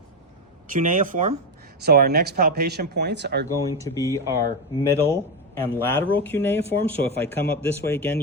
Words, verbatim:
cuneiform. So our next palpation points are going to be our middle and lateral cuneiform. So if I come up this way again,